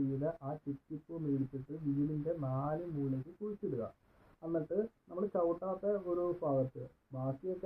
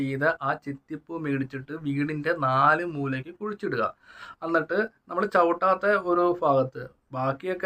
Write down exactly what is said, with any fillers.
ചെയ്ത ആ ചെത്തിപ്പൂ മേടിച്ചിട്ട് വീടിൻ്റെ നാല് മൂലയ്ക്ക് കുഴിച്ചിടുക. എന്നിട്ട് നമ്മൾ ചവിട്ടാത്ത ഒരു ഭാഗത്ത്, ബാക്കിയൊക്കെ